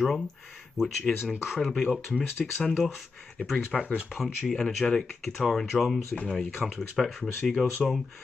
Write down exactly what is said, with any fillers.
on, which is an incredibly optimistic send-off. It brings back those punchy, energetic guitar and drums that you know you come to expect from a Seagull song,